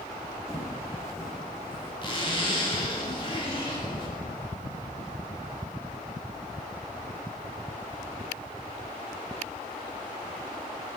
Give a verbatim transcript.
(no speech)